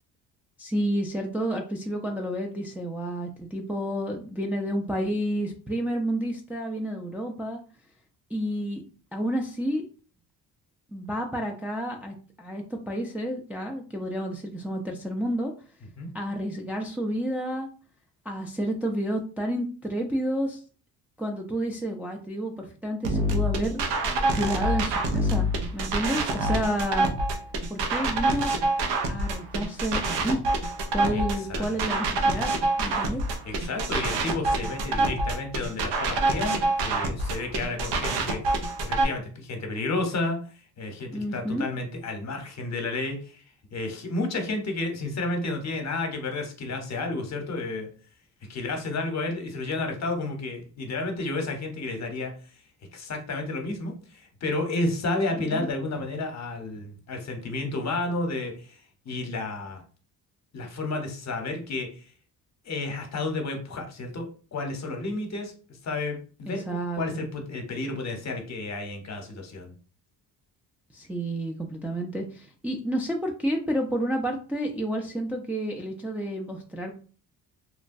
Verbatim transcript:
Sí, cierto, al principio cuando lo ves dices, guau, este tipo viene de un país primer mundista, viene de Europa y aún así va para acá a, a estos países, ya, que podríamos decir que somos el tercer mundo, Ujú. a arriesgar su vida, a hacer estos videos tan intrépidos, cuando tú dices, guau, este tipo perfectamente se pudo haber tirado en su casa, ¿me entiendes? O sea, ¿por qué vino a arriesgarse aquí? ¿Cuál, cuál es Exacto. la necesidad? ¿Me entiendes? Exacto, y el tipo se mete directamente donde las cosas quedan, eh, se ve que habla con gente que efectivamente es gente peligrosa, eh, gente que está Ujú. totalmente al margen de la ley, eh, ge- mucha gente que sinceramente no tiene nada que perder si es que le hace algo, ¿cierto? Eh, es que le hacen algo a él y se lo llevan arrestado como que literalmente yo veo a esa gente que les daría exactamente lo mismo, pero él sabe apelar de Ujú. alguna manera al, al sentimiento humano de, y la, la forma de saber que eh, hasta dónde puede empujar, ¿cierto? ¿Cuáles son los límites? Sabe ver cuál es Exacto. el, pot- el peligro potencial que hay en cada situación. Sí, completamente. Y no sé por qué, pero por una parte igual siento que el hecho de mostrar